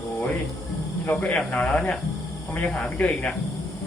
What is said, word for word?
โอ้ยเราก็แอบนานแล้วเนี่ยทำไมยังหาไม่เจออีกเนี่ย